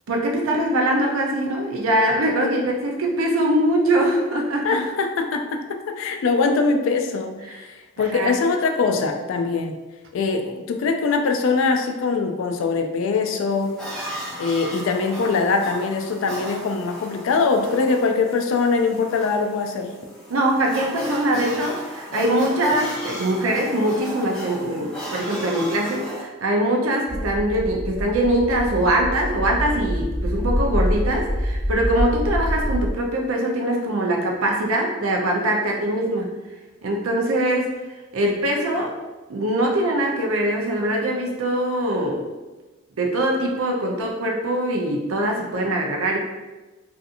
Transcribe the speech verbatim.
¿por qué te está resbalando? Algo así, ¿no? Y ya me acuerdo que yo pensé, es que peso mucho. No aguanto mi peso. Porque esa es Ajá. otra cosa también. Eh, ¿tú crees que una persona así con, con sobrepeso eh, y también por la edad, también esto también es como más complicado? ¿O tú crees que cualquier persona, no importa la edad, lo puede hacer? No, cualquier persona, de hecho, hay muchas mujeres, muchísimas, en- por ejemplo, en mi clase, hay muchas que están, lleni- que están llenitas o altas, o altas y pues un poco gorditas, pero como tú trabajas con tu propio peso, tienes como la capacidad de aguantarte a ti misma. Entonces, el peso no tiene nada que ver, ¿eh? O sea, de verdad yo he visto de todo tipo, con todo cuerpo y todas se pueden agarrar